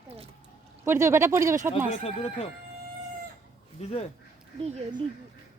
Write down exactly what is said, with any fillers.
পড়ে যাবে বেটা, পড়ে যাবে সব মাছ। দূরে তো ডিজে ডিজে ডিজে